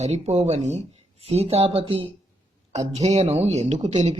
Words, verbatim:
సరిపోవని సీతాపతి అధ్యయనం ఎందుకు తెలిపి